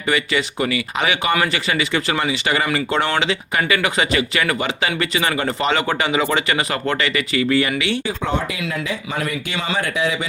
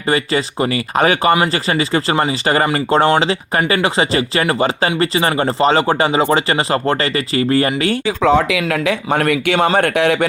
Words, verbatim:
Activate చేసుకొని, అలాగే comment section description మన ఇన్స్టాగ్రామ్ లింక్ కూడా ఉంటుంది. కంటెంట్ ఒకసారి చెక్ చేయండి, వర్త్ అనిపించింది అనుకోండి ఫాలో కొట్టి అందులో కూడా చిన్న సపోర్ట్ అయితే చేయండి. ప్లాట్ ఏంటంటే మన వెంకీ మామ రిటైర్ అయిపోయిన